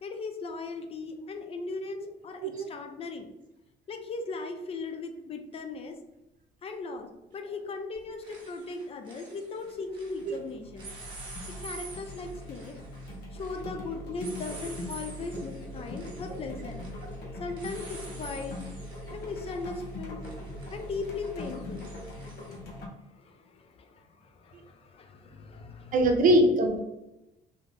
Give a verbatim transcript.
that his loyalty and endurance are extraordinary. Like his life filled with bitterness and loss, but he continues to protect others without seeking recognition. The characters like Snape show the goodness doesn't always look kind or pleasant. Sometimes it's quiet and misunderstood and deeply painful. I agree.